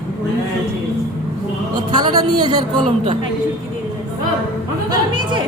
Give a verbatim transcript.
ও থালাটা নিয়ে এসে আর কলমটা